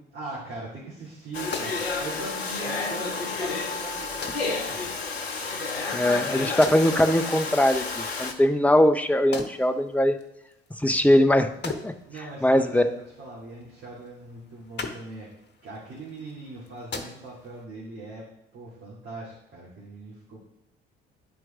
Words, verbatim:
Ah, cara, tem que assistir. É, a gente tá fazendo o caminho contrário aqui. Quando terminar o Young Sheldon, a gente vai assistir ele mais, não, mais velho. Vou te falar, o Young Sheldon é muito bom também. Aquele menininho fazendo o papel dele é, pô, fantástico, cara. Aquele menino ficou